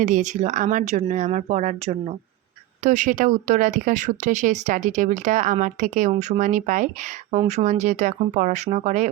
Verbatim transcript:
দিয়েছিল আমার জন্য, আমার পড়ার জন্য। তো সেটা উত্তরাধিকার সূত্রে সেই স্টাডি টেবিলটা আমার থেকে অংশুমানই পায়। অংশুমান যেহেতু এখন পড়াশোনা করে,